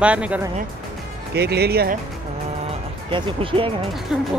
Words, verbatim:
बाहर निकल रहे हैं, केक ले लिया है। आ, कैसी खुशी है?